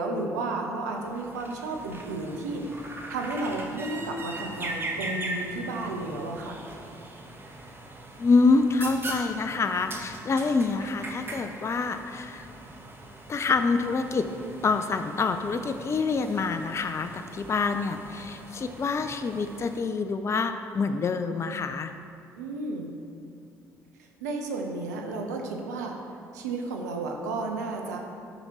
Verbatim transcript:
หรือว่าเราอาจจะมีความชอบอื่นๆที่ทำให้เราไม่ได้กลับมาทำงานตรงนี้ที่บ้านแล้วอะค่ะอืมเข้าใจนะคะแล้วอย่างเงี้ยค่ะถ้าเกิดว่าถ้าทำธุรกิจต่อสานต่อธุรกิจที่เรียนมานะคะกับที่บ้านเนี่ยคิดว่าชีวิตจะดีหรือว่าเหมือนเดิมอะคะอืม ในส่วนเนี้ยเราก็คิดว่าชีวิตของเราอะก็น่าจะ